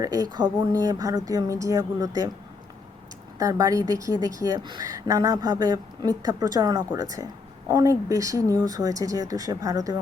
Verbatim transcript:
এই খবর নিয়ে ভারতীয় মিডিয়াগুলোতে তার বাড়ি দেখিয়ে দেখিয়ে নানাভাবে মিথ্যা প্রচারণা করেছে। অনেক বেশি নিউজ হয়েছে যেহেতু সে ভারত এবং